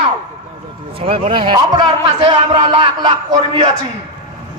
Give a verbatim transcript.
আপনার পাশে আমরা লাখ লাখ কর্মী আছি,